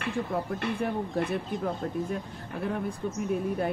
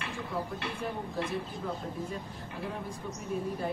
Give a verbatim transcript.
जो प्रॉपर्टीज़ है वो गजब की प्रॉपर्टीज़ है। अगर हम इसको अपनी डेली